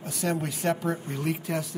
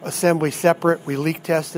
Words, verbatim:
assembly separate. We leak tested.